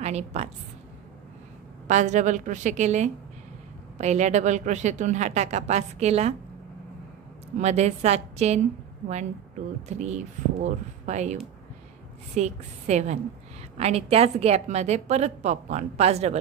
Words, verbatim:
आणि पाच पाच डबल क्रोशे केले। पहिल्या डबल क्रोशेतून हा टाका पास केला, मध्ये सात chain, one two three four five six सेवन आणि त्याच गॅपमध्ये परत पॉपकॉर्न पाच डबल